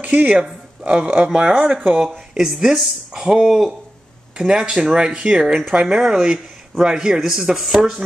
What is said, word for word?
key of, of, of my article is this whole connection right here, and primarily right here. This is the first